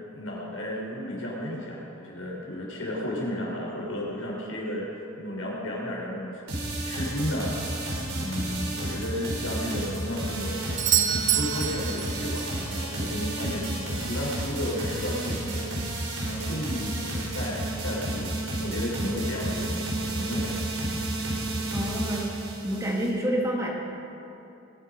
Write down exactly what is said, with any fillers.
脑袋都比较内向，我觉得，比如说贴在后颈上啊，或者额头上贴一个那种两两点的那种湿巾啊，我觉得像那个什么抽抽小手就好，一般出的是小手，身体在在，我觉得挺有讲究。哦，我感觉你说这方法